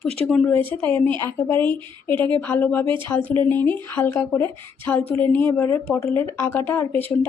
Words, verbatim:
পুষ্টিগুণ রয়েছে, তাই আমি একেবারেই এটাকে ভালোভাবে ছাল তুলে নিইনি, হালকা করে ছাল তুলে নিয়ে এবারে পটলের আগাটা আর পেছনটা